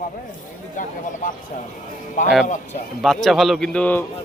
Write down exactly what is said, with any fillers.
বাচ্চা ভালো কিন্তু